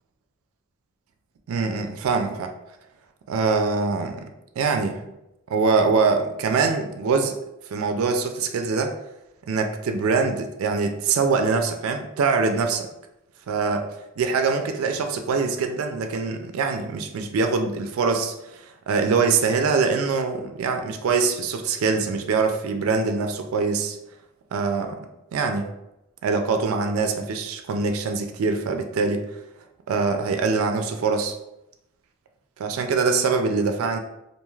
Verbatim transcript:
امم فاهمك فاهم. آه يعني هو وكمان جزء في موضوع السوفت سكيلز ده، انك تبراند يعني تسوق لنفسك، فاهم، تعرض نفسك. فدي حاجة ممكن تلاقي شخص كويس جدا لكن يعني مش مش بياخد الفرص آه، اللي هو يستاهلها، لانه يعني مش كويس في السوفت سكيلز، مش بيعرف يبراند لنفسه كويس. آه يعني علاقاته مع الناس مفيش كونكشنز كتير، فبالتالي آه هيقلل عن نفسه فرص. فعشان كده ده السبب اللي دفعني